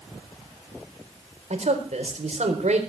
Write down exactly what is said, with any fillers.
I took this to be some great